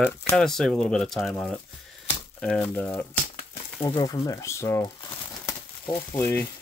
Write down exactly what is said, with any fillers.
Uh, kind of save a little bit of time on it, and uh, we'll go from there. So hopefully